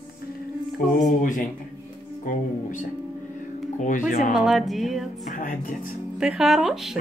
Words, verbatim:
Кузенька, Кузя. Кузя молодец. Молодец. Ты хороший.